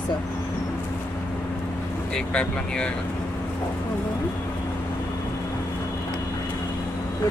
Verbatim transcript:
एक पाइपलाइन ये आएगा।